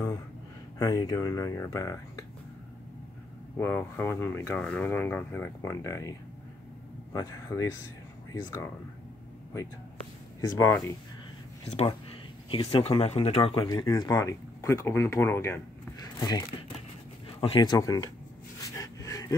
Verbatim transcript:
Oh, how you doing now you're back? Well, I wasn't really gone. I was only gone for like one day. But at least he's gone. Wait. His body. His body. He can still come back from the dark web in his body. Quick, open the portal again. Okay. Okay, it's opened.